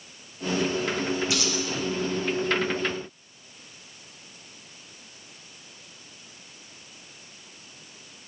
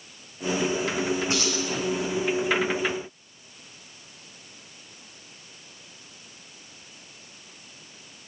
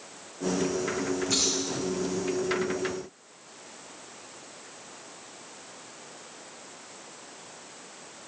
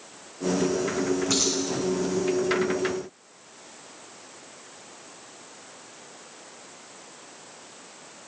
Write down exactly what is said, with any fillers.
(no speech)